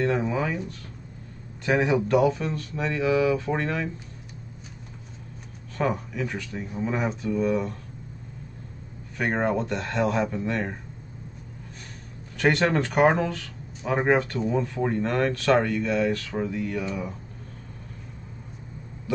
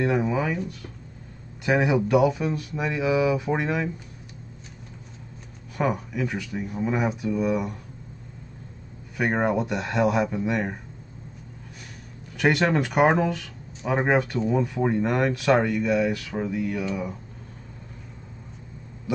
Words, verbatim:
ninety-nine Lions. Tannehill Dolphins, ninety, uh, forty-nine. Huh, interesting. I'm going to have to uh, figure out what the hell happened there. Chase Edmonds Cardinals, autographed to one forty-nine. Sorry, you guys, for the... Uh,